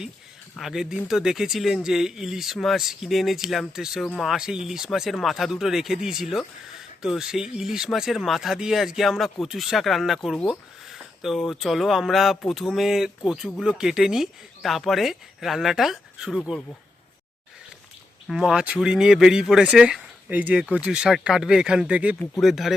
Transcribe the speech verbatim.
আগের দিন তো দেখেছিলেন যে ইলিশ মাছ কিনে এনেছিলাম, তো সে মা সেই ইলিশ মাছের মাথা দুটো রেখে দিয়েছিল। তো সেই ইলিশ মাছের মাথা দিয়ে আজকে আমরা কচুর শাক রান্না করব। তো চলো আমরা প্রথমে কচুগুলো কেটে নিই, তারপরে রান্নাটা শুরু করব। মা ছুরি নিয়ে বেরিয়ে পড়েছে, এই যে কচুর শাক কাটবে এখান থেকে পুকুরের ধারে